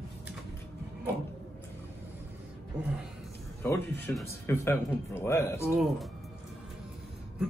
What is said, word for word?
Oh. Oh. Told you you should have saved that one for last. Oh.